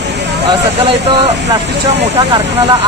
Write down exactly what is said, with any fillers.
सध्याला इथं प्लास्टिकच्या मोठ्या कारखान्याला